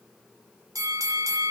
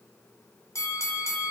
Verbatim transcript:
(no speech)